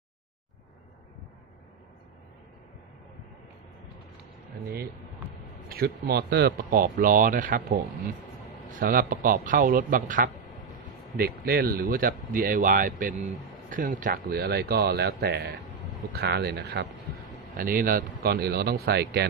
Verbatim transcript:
อันนี้ชุดมอเตอร์ประกอบล้อนะครับผมสำหรับประกอบเข้ารถบังคับเด็กเล่นหรือว่าจะ ดี ไอ วาย เป็นเครื่องจักรหรืออะไรก็แล้วแต่ลูกค้าเลยนะครับอันนี้เราก่อนอื่นเราต้องใส่แกน